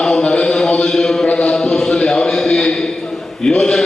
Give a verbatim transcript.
ನರೇಂದ್ರ ಮೋದಿಜಿಯವರು ಕಳೆದ ಹತ್ತು ವರ್ಷದಲ್ಲಿ ಯಾವ ರೀತಿ ಯೋಜನೆ